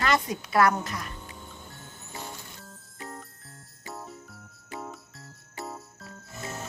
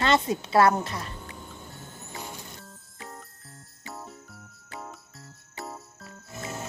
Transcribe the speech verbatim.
ห้าสิบกรัมค่ะ